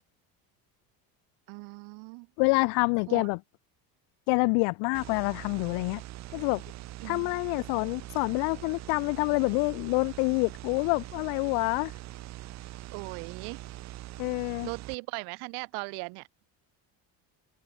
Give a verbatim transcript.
อืมเวลาทำเนี่ยโหดแกแบบแกระเบียบมากเวลาเราทำอยู่อะไรเงี้ยก็จะแบบอืมทำอะไรเนี่ยสอนสอนไปแล้วแค่ไม่จำไปทำอะไรแบบนี้โดนตีอีกโอ้แบบอะไรวะโอ้ยเออโดนตีบ่อยไหมคะเนี่ยตอนเรียนเนี่ย